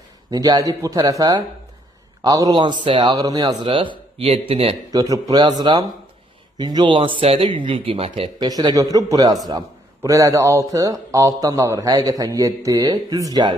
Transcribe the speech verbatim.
İndi gəldik bu tərəfə. Ağır olan hissəyə ağırını yazırıq. yeddini götürüb buraya yazıram. Yüngül olan hissəyə də yüngül qiyməti. beşi də götürüb buraya yazıram. Buraya da altı. altdan da ağır. Həqiqətən yeddi. Düz gəldi.